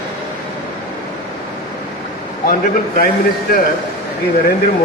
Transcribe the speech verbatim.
Honorable Prime Minister Shri Narendra Modi